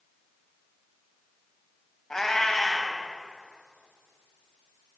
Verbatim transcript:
(no speech)